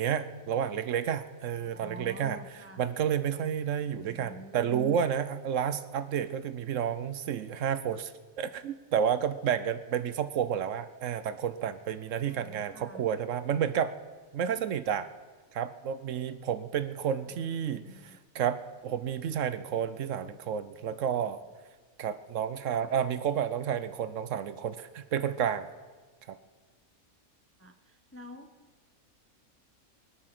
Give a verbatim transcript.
เนี้ยระหว่างเล็กๆอ่ะเออตอนอ๋อเล็กๆอ่ะค่ะมันก็เลยไม่ค่อยได้อยู่ด้วยกันแต่รู้อะนะ last update ก็คือมีพี่น้องสี่ห้าคนแต่ว่าก็แบ่งกันไปมีครอบครัวหมดแล้วว่าอ่าต่างคนต่างไปมีหน้าที่การงานครอบครัวค่ะใช่ปะมันเหมือนกับไม่ค่อยสนิทอ่ะครับแล้วมีผมเป็นคนที่ครับผมมีพี่ชายหนึ่งคนพี่สาวหนึ่งคนแล้วก็ครับน้องชายอ่ามีครบอ่ะน้องชายหนึ่งคนน้องสาวหนึ่งคนเป็นคนกลางครับ ค่ะแล้ว